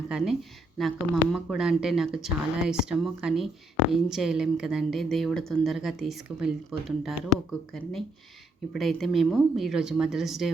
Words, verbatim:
కానీ నాకు మా అమ్మ కూడా అంటే నాకు చాలా ఇష్టము. కానీ ఏం చేయలేం కదండి, దేవుడు తొందరగా తీసుకు వెళ్ళిపోతుంటారు ఒక్కొక్కరిని. ఇప్పుడైతే మేము ఈరోజు మదర్స్ డే